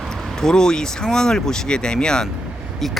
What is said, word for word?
도로 이 상황을 보시게 되면 이